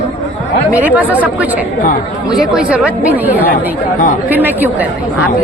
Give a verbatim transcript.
मेरे पास तो सब कुछ है, हाँ। मुझे कोई जरूरत भी नहीं है लड़ने की, हाँ। फिर मैं क्यों कर रही हूँ? आप